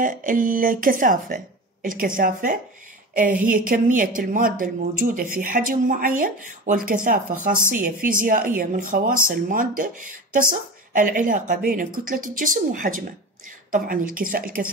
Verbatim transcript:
الكثافة. الكثافة هي كمية المادة الموجودة في حجم معين، والكثافة خاصية فيزيائية من خواص المادة تصف العلاقة بين كتلة الجسم وحجمه. طبعا الكثافة